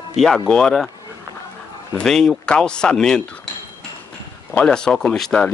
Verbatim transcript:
E agora vem o calçamento. Olha só como está ali.